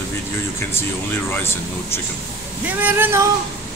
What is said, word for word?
The video you can see only rice and no chicken. Yeah, meron oh.